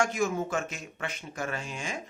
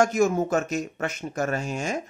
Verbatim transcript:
की ओर मुंह करके प्रश्न कर रहे हैं